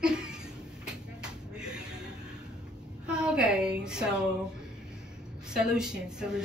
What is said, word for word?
Okay, so solution, solution.